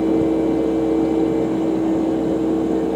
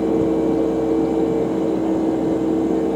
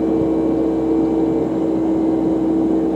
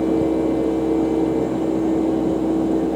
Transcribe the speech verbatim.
(no speech)